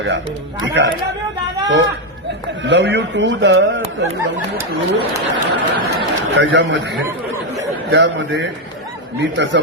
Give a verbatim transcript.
ठीक आहे तो लव you to the love you to त्याच्यामध्ये त्यामध्ये मी तसं